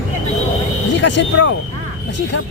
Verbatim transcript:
ลิขสิทธิ์โปรมาสิครับ